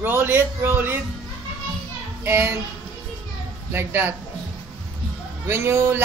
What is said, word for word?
Roll it, roll it, and like that. When you